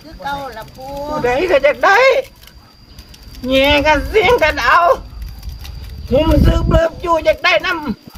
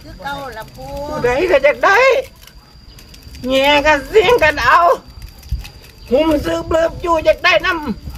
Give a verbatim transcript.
คือเก่าละปูผู้ใดก็จะได้แง่กันเสียงกันเอาหุ่มซื้อเปลือกอยู่จะได้น้